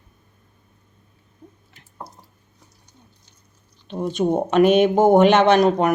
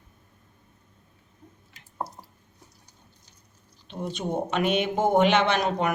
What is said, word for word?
તો જુઓ, અને બહુ હલાવવાનું પણ